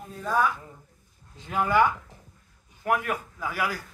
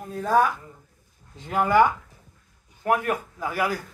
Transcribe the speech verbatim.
On est là, je viens là, point dur, là regardez.